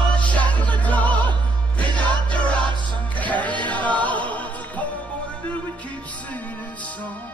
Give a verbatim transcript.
Shackle the door, pick up the rocks, carry it all. All I wanna do is keep singing this song.